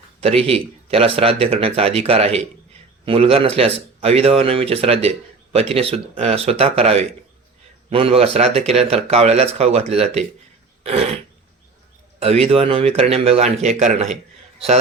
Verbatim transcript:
तरीही त्याला श्राद्ध करण्याचा अधिकार आहे. मुलगा नसल्यास अविधवा नवमीचे श्राद्ध पतीने सु स्वतः करावे. म्हणून बघा, श्राद्ध केल्यानंतर कावळ्यालाच खाऊ घातले जाते. अविधवा नवमी करण्यामागे आणखी एक कारण आहे.